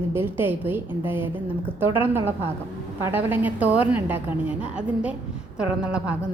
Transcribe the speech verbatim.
ഡെൽറ്റായിപ്പോയി. എന്തായാലും നമുക്ക് തുടർന്നുള്ള ഭാഗം പടവലങ്ങ തോരൻ ഉണ്ടാക്കുകയാണ് ഞാൻ. അതിൻ്റെ തുടർന്നുള്ള ഭാഗം